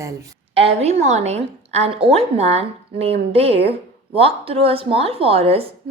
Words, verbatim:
Every morning, an old man named Dave walked through a small forest